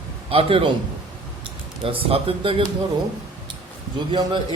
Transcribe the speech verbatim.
আটের অঙ্ক। সাতের দাগের ধরো যদি আমরা